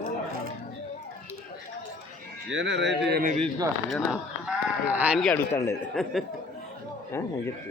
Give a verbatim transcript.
ఆయనకి అడుగుతాండేది